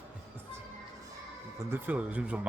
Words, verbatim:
반대표가 요즘 좀